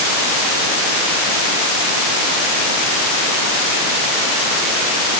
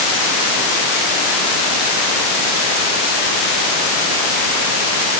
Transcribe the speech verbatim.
(no speech)